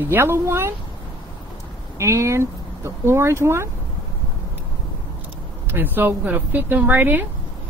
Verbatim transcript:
The yellow one and the orange one. And so we're going to fit them right in.